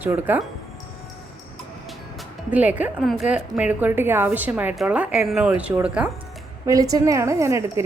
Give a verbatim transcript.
കൊടുക്കാം. ഇതിലേക്ക് നമുക്ക് മെഴുക്കുവരട്ടിക്ക് ആവശ്യമായിട്ടുള്ള എണ്ണ ഒഴിച്ചു കൊടുക്കാം. വെളിച്ചെണ്ണയാണ് ഞാൻ എടുത്തിരിക്കുന്നത്.